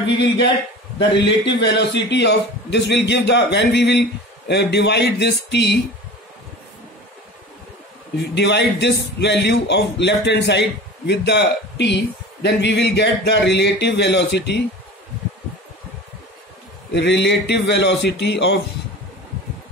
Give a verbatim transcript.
we will get the relative velocity of this will give the when we will uh, divide this t, divide this value of left hand side with the t, then we will get the relative velocity relative velocity of